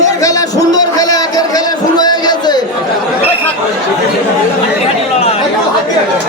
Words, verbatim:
খেলা সুন্দর খেলা একের খেলা শুরু হয়ে গেছে।